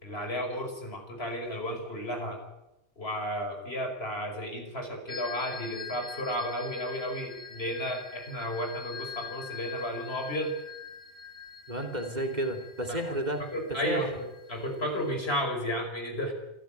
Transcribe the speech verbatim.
اللي عليها قرص محطوط عليه الالوان كلها، وفيها بتاع زي ايد خشب كده، وقعد يلفها بسرعه قوي قوي قوي. لقينا احنا واحنا بنبص على القرص لقينا بقى لونه ابيض. لو انت ازاي كده؟ ده سحر، ده ده ايوه، سحر. انا كنت فاكره بيشعوذ، يعني ايه ده؟